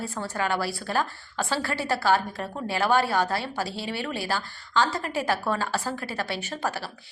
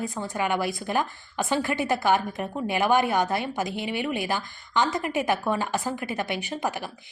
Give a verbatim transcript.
సంవత్సరాల వయసు గల అసంఘటిత కార్మికులకు నెలవారీ ఆదాయం పదిహేను వేలు లేదా అంతకంటే తక్కువ ఉన్న అసంఘటిత పెన్షన్ పథకం.